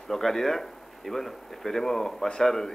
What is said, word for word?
localidad y bueno, esperemos pasar